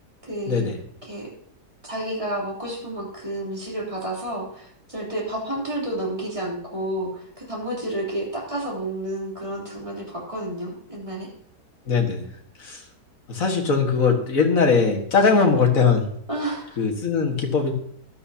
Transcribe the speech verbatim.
그 네네. 이렇게 자기가 먹고 싶은 만큼 음식을 받아서 절대 밥 한 풀도 남기지 않고 그 단무지를 이렇게 닦아서 먹는 그런 장면을 봤거든요, 옛날에. 네네. 사실 저는 그걸 옛날에 짜장면 먹을 때만 아. 그 쓰는 기법이